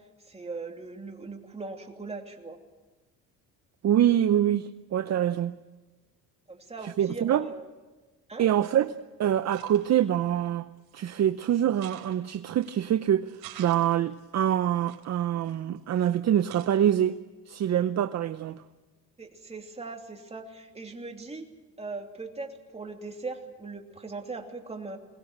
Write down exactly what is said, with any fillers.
c'est euh, le, le, le coulant au chocolat, tu vois. Oui, oui, oui. Ouais, t'as raison. Comme ça, Tu au fais pire, ça. euh, hein? Et en fait, euh, à côté, ben, tu fais toujours un, un petit truc qui fait que ben, un, un, un invité ne sera pas lésé s'il aime pas, par exemple. C'est c'est ça, c'est ça. Et je me dis, euh, peut-être pour le dessert, le présenter un peu comme euh,